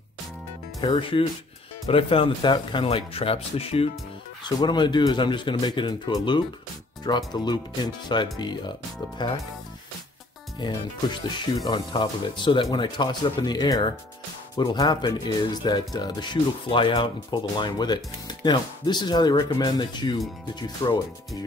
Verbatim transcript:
parachute, but I found that that kind of like traps the chute. So what I'm going to do is I'm just going to make it into a loop, drop the loop inside the, uh, the pack, and push the chute on top of it, so that when I toss it up in the air, what will happen is that uh, the chute will fly out and pull the line with it. Now, this is how they recommend that you that you throw it. You